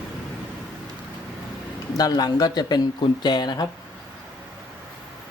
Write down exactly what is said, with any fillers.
ด้านหลังก็จะเป็นกุญแจนะครับ